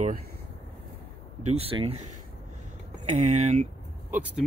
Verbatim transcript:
or deucing, and looks to me